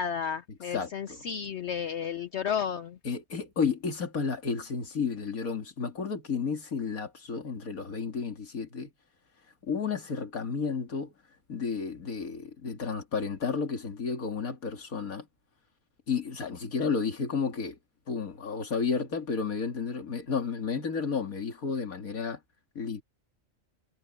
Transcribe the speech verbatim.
delicada, el Exacto. sensible, el llorón. Eh, eh, oye, esa palabra, el sensible, el llorón, me acuerdo que en ese lapso, entre los veinte y veintisiete, hubo un acercamiento de, de, de transparentar lo que sentía con una persona, y, o sea, ni siquiera lo dije como que, pum, a voz abierta, pero me dio a entender, me- no, me, me dio a entender, no, me dijo de manera literal